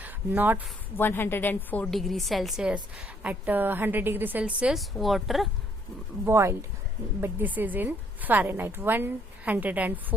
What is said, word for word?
not one hundred four degrees Celsius. At uh, one hundred degrees Celsius water boiled, but this is in Fahrenheit, one hundred four